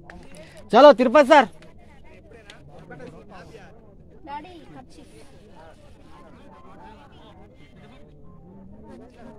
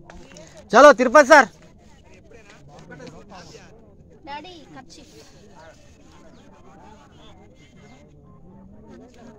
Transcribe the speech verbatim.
చలో తిరుపతి సార్.